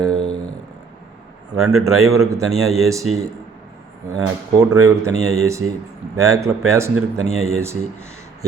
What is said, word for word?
ரெண்டு டிரைவருக்கு தனியாக ஏசி, கோ டிரைவருக்கு தனியாக ஏசி, பேக்கில் பேசஞ்சருக்கு தனியாக ஏசி,